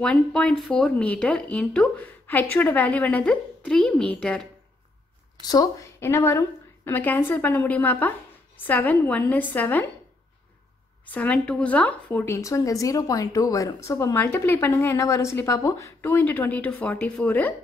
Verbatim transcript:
one point four meter into h ஓட value என்னது three meter. So என்ன வரும் நம்ம கேன்சல் பண்ண முடியுமாப்பா seven one is seven seven twos are fourteen. So இங்க zero point two வரும். So இப்போ மல்டிப்ளை பண்ணுங்க என்ன வரும் சொல்லி பாப்போம் two into twenty to forty-four